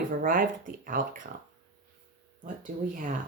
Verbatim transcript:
We've arrived at the outcome. What do we have?